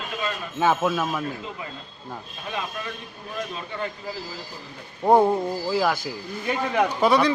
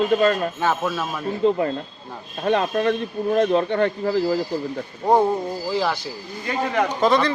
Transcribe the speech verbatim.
বলতে পারে না? না, ফোন নাম্বার শুনতেও পায় না। না, তাহলে আপনারা যদি পুনরায় দরকার হয় কিভাবে যোগাযোগ করবেন তার সাথে? ও ওই আসে। কতদিন